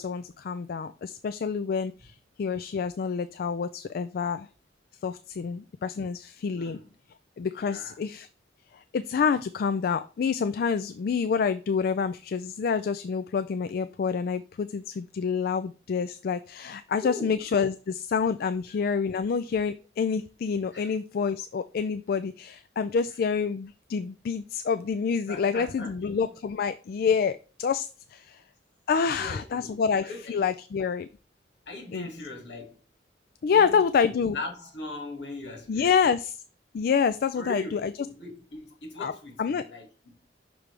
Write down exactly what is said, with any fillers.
someone to calm down, especially when he or she has not let out whatsoever thoughts in the person is feeling. Because if it's hard to calm down. Me sometimes me what I do whenever I'm stressed is that I just you know plug in my earpod and I put it to the loudest. Like I just make sure it's the sound I'm hearing. I'm not hearing anything or any voice or anybody. I'm just hearing the beats of the music. Like let it block my ear. Just ah, Wait, that's what I feel like hearing. are you being serious? Like Yes, that's what I playing do. that song when you are stressed? Yes, yes, that's what For I do. real? I just Wait, it, it I, works with I'm you. not. Like